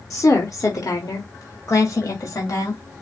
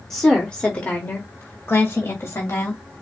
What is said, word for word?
"Sir," said the gardener, glancing at the sun dial.